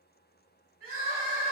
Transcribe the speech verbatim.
(no speech)